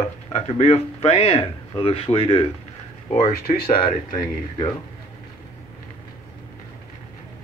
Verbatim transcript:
I could be a fan of the Sweet'Oo. Or his two-sided thingies go.